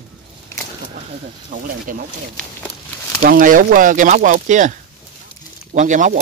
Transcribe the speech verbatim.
Không có làm cây móc. Quăng ngay út cây móc qua út chia. Quăng cây móc